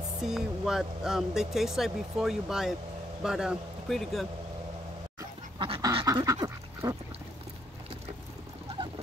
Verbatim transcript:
See what um, they taste like before you buy it, but uh, pretty good.